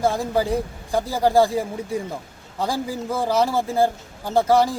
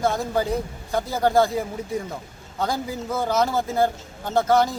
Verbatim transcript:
அதன்படி சத்திய கடதாசியை முடித்திருந்தோம். அதன் பின்பு இராணுவத்தினர் அந்த காணி